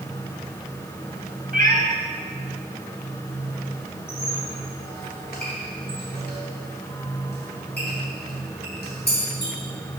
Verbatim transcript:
(no speech)